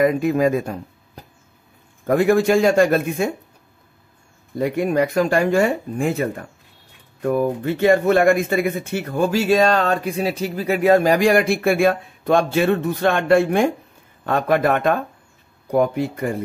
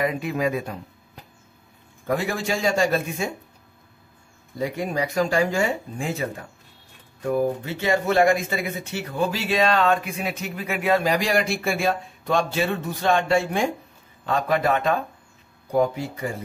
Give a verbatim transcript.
Guarantee मैं देता हूँ। कभी कभी चल जाता है गलती से, लेकिन मैक्सिमम टाइम जो है नहीं चलता। तो बी केयरफुल। अगर इस तरीके से ठीक हो भी गया और किसी ने ठीक भी कर दिया, मैं भी अगर ठीक कर दिया, तो आप जरूर दूसरा हार्ड ड्राइव में आपका डाटा कॉपी कर लीजिए।